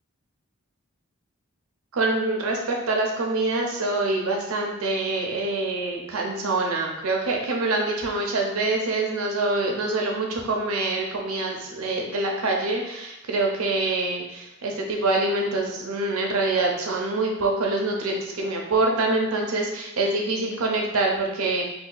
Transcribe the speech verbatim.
Con respecto a las comidas, soy bastante eh, cansona. Creo que, que me lo han dicho muchas veces. No soy, no suelo mucho comer comidas eh, de la calle. Creo que este tipo de alimentos mm, en realidad son muy pocos los nutrientes que me aportan, entonces es difícil conectar porque